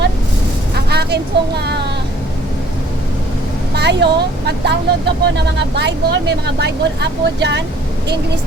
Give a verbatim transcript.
Ang akin pong uh, payo, mag-download ka po ng mga Bible. May mga Bible app po dyan. English